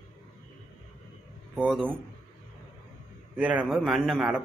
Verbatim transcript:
போதும். இதில் நம்ம மண்ணை மேலே